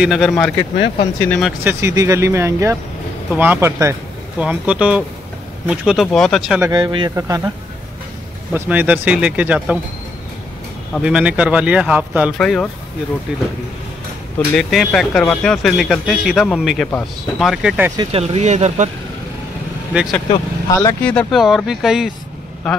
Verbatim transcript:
नगर market में fun cinema से सीधी गली में आएंगे आप तो वहाँ पड़ता है। तो हमको तो मुझको तो बहुत अच्छा लगा है भैया का खाना, बस मैं इधर से ही लेके जाता हूँ। अभी मैंने करवा लिया हाफ दाल फ्राई और ये रोटी लग रही है, तो लेते हैं, पैक करवाते हैं और फिर निकलते हैं सीधा मम्मी के पास। मार्केट ऐसे चल रही है इधर पर, देख सकते हो। हालांकि इधर पे और भी कई